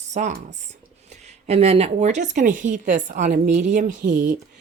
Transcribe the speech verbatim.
sauce. And then we're just going to heat this on a medium heat